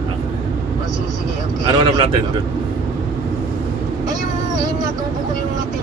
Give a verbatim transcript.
O sige, sige, okay. Ano hanap natin doon? Eh, yung, yung natubo ko yung natin.